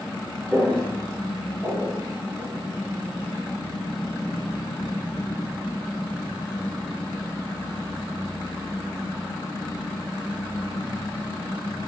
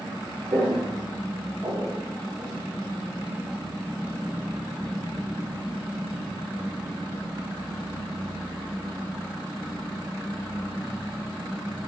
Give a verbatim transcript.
(no speech)